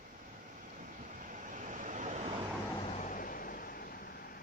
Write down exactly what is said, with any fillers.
(no speech)